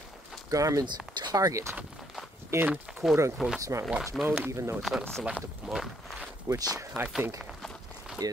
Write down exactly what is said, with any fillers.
Garmin's target in quote-unquote smartwatch mode, even though it's not a selectable mode, which I think